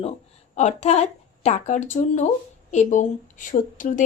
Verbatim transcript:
অর্থাৎ টাকার জন্য এবং শত্রুদের